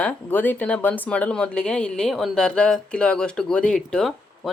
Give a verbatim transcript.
ಗೋಧಿ ಹಿಟ್ಟನ್ನು ಬನ್ಸ್ ಮಾಡಲು ಮೊದಲಿಗೆ ಇಲ್ಲಿ ಒಂದು ಅರ್ಧ ಕಿಲೋ ಆಗುವಷ್ಟು ಗೋಧಿ ಹಿಟ್ಟು,